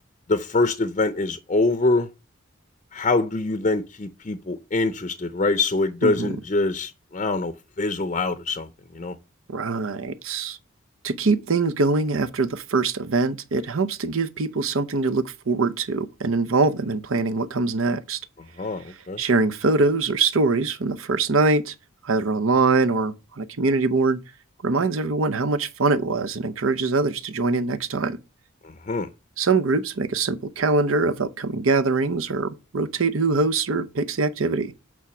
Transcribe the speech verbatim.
The first event is over, how do you then keep people interested, right? So it doesn't Mhm. just, I don't know, fizzle out or something, you know? Right. To keep things going after the first event, it helps to give people something to look forward to and involve them in planning what comes next. Uh-huh, okay. Sharing photos or stories from the first night, either online or on a community board, reminds everyone how much fun it was and encourages others to join in next time. Mm-hmm. Some groups make a simple calendar of upcoming gatherings or rotate who hosts or picks the activity.